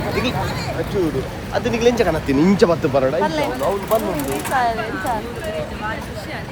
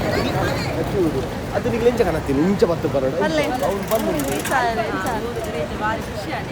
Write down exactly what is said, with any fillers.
Nanti nih kalian jangan nanti ninja batu baru.